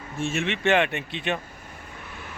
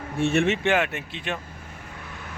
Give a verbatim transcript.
Diesel ਵੀ ਪਿਆ ਟੈਂਕੀ 'ਚ।